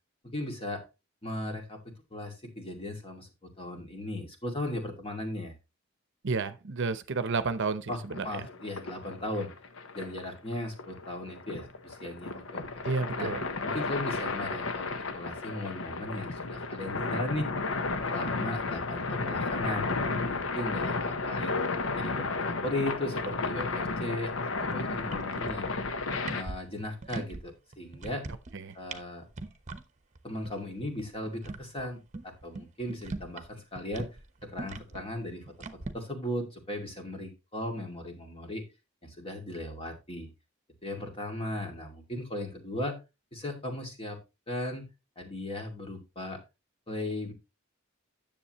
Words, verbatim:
Mungkin bisa merekapitulasi kejadian selama sepuluh tahun ini, sepuluh tahun ya pertemanannya? Iya, de sekitar delapan tahun sih Oh, maaf, sebenarnya. iya delapan tahun dan jaraknya sepuluh tahun itu ya usianya, oke oke. Iya Nah, betul. mungkin kamu bisa merekapitulasi momen-momen yang sudah kalian jalani selama delapan tahun belakangan. Mungkin dari hal-hal yang jadi tempat favorit itu seperti W-F-C atau bahkan momen-momen yang, eee, jenaka gitu, sehingga, Oke. eee, teman kamu ini bisa lebih terkesan atau mungkin bisa ditambahkan sekalian keterangan-keterangan dari foto-foto tersebut supaya bisa me-recall memori-memori yang sudah dilewati. Itu yang pertama. Nah, mungkin kalau yang kedua bisa kamu siapkan hadiah berupa clay